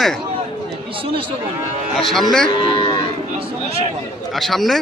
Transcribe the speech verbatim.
আর সামনে আর সামনে